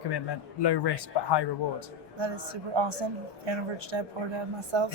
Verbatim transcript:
Commitment, low risk but high reward. That is super awesome. And a rich dad, poor dad myself.